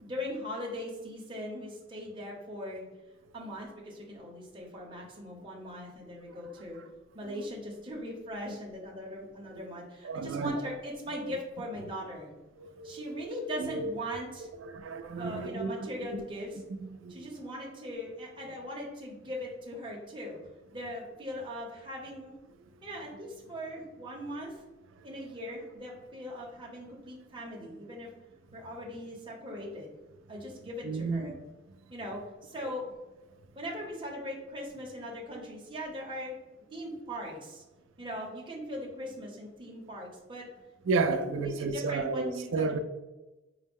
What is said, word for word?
during holiday season, we stayed there for a month because we can only stay for a maximum of one month, and then we go to Malaysia just to refresh, and then another another month. I just want her. It's my gift for my daughter. She really doesn't want, uh, you know, material gifts. She just wanted to, and I wanted to give it to her too. The feel of having, you know, at least for one month in a year, the feel of having complete family, even if we're already separated. I just give it to her, you know. So whenever we celebrate Christmas in other countries, yeah, there are theme parks. You know, you can feel the Christmas in theme parks, but Yeah, it's because really it's different uh, when you celebrate. celebrate